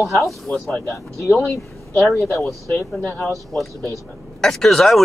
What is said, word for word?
The house was like that. The only area that was safe in the house was the basement. That's because I was